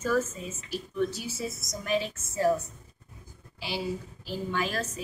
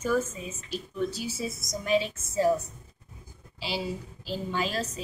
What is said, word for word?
mitosis, it produces somatic cells, and in meiosis,